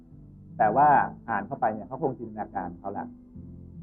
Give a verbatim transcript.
แต่ว่าอ่านเข้าไปเนี่ยเขาคงจินตนาการเขาแหละ